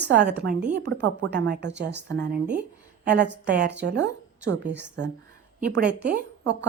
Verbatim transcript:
స్వాగతం అండి. ఇప్పుడు పప్పు టమాటో చేస్తున్నానండి. ఎలా తయారు చేయాలో చూపిస్తాను. ఇప్పుడైతే ఒక